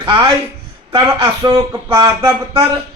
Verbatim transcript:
खाई। तब अशोक पादप तर